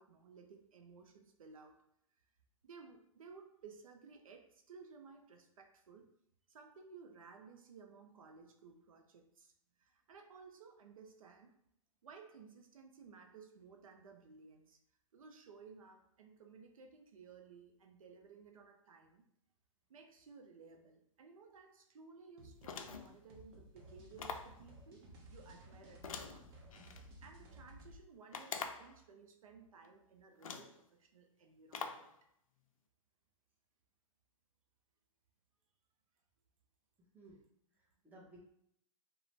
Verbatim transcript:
you know, letting emotions spill out. They, w- they would disagree yet still remain respectful, something you rarely see among college group projects. And I also understand why consistency matters more than the brilliance, because showing up and communicating clearly and delivering it on a time makes you reliable. And you know that slowly you stop monitoring the behavior of the people you admire at the top. And the transition only happens when you spend time in a real professional environment. Hmm. The big